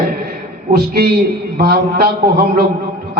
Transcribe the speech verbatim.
उसकी भावुकता को हम लोग